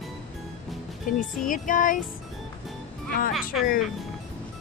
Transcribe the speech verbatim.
Can you see it, guys? Not true.